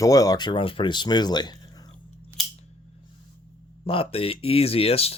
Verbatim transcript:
the oil actually runs pretty smoothly. Not the easiest